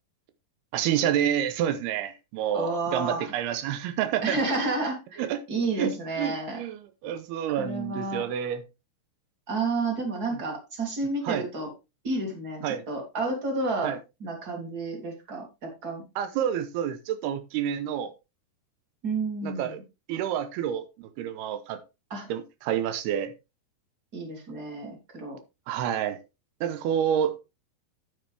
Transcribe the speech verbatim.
あ、新車で、そうですね。おもう、頑張って買いました。ー。いいですね。そうなこれんですよは、ね。ああ、でもなんか写真見てはい。るといいですね。ちょっはい。とアウトドアはい。な感じですか若干。あ、そうです、そうです。ちょっと大きめの、うーなんか、ん。色は黒の車を買っあ、て、買いまして、いいですね。黒。はい。なんかこう、